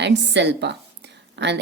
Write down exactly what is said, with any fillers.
and Selpa. And